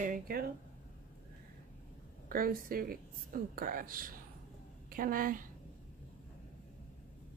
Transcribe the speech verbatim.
There we go. Groceries. Oh gosh. Can I?